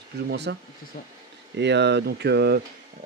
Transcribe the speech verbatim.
C'est plus ou moins ça. C'est ça. Et euh, donc, euh,